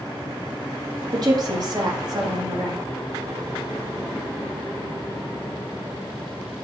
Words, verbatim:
The gypsy sat suddenly erect.